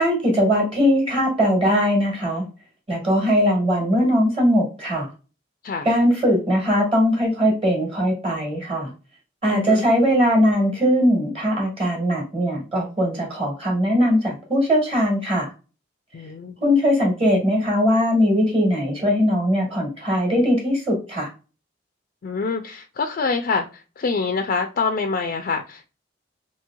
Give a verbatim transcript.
สร้างกิจวัตรที่คาดเดาได้นะคะแล้วก็ให้รางวัลเมื่อน้องสงบค่ะค่ะการฝึกนะคะต้องค่อยๆเป็นค่อยไปค่ะอาจจะใช้เวลานานขึ้นถ้าอาการหนักเนี่ยก็ควรจะขอคำแนะนำจากผู้เชี่ยวชาญค่ะอืมคุณเคยสังเกตไหมคะว่ามีวิธีไหนช่วยให้น้องเนี่ยผ่อนคลายได้ดีที่สุดค่ะ อืมก็เคยค่ะคืออย่างนี้นะคะตอนใหม่ๆอะค่ะ